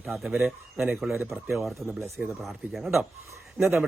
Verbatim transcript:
കിട്ടാത്തവരെ അങ്ങനെയൊക്കെയുള്ള ഒരു പ്രത്യേക ഓർത്തൊന്ന് ബ്ലെസ് ചെയ്ത് പ്രാർത്ഥിക്കാം കേട്ടോ. ഇന്നത്തെ